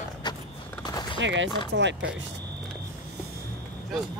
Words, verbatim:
There guys, that's a light post. Just